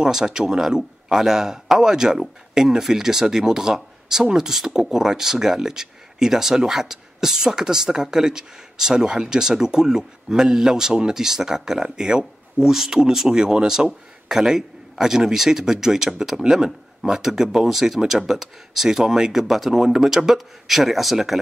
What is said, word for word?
ራሳቸው ምን አሉ አላ አዋጃሉ ان في الجسد مضغه ሰውነት ውስጥ ቆቆራጭ ስጋ አለች اذا صلحت እሷ ከተስተካከለች صلح الجسد كله መላው ሰውነት ይስተካከላል ይሄው ውስጡ ንጹህ የሆነ ሰው ከላይ አጅነቢ ሴት በእጁ አይጨብጥም ለምን ማትገባውን ሴት መጨበጥ ሴቷ ማይገባትን ወንድ መጨበጥ ሸሪዓ ስለከለ